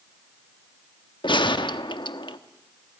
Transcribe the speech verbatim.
(no speech)